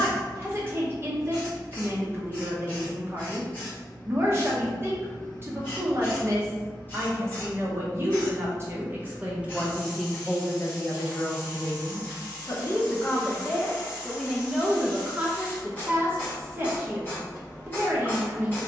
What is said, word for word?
hesitate in this, commanded the leader of the hazing party. Nor shall we think to befool us, miss. I guess we know what you've been up to, exclaimed one who seemed older than the other girls in waiting. But leave the goblet there, that we may know you've accomplished the task set you. There it is, Princess